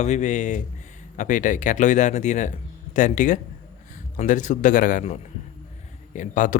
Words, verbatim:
අපි මේ අපේට කැට්ලොයි දාන්න තියෙන තැන් ටික හොඳට සුද්ධ කරගන්න ඕන. يعني පතුරු